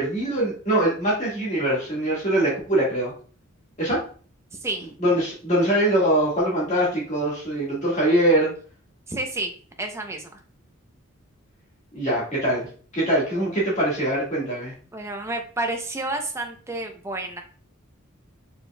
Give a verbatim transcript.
perdido, no, el Masters Universe, el universo de la cúpula, creo. ¿Esa? Sí. Donde, donde salen los Cuatro Fantásticos, el Doctor Javier. Sí, sí, esa misma. Ya, ¿qué tal? ¿Qué tal? ¿Qué, qué te pareció? A ver, cuéntame. Bueno, me pareció bastante buena.